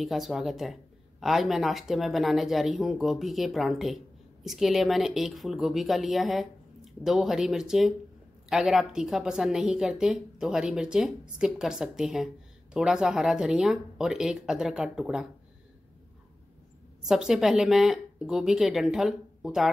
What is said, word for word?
का स्वागत है। आज मैं नाश्ते में बनाने जा रही हूँ गोभी के परांठे। इसके लिए मैंने एक फूल गोभी का लिया है, दो हरी मिर्चें। अगर आप तीखा पसंद नहीं करते तो हरी मिर्चें स्किप कर सकते हैं। थोड़ा सा हरा धनिया और एक अदरक का टुकड़ा। सबसे पहले मैं गोभी के डंठल उतार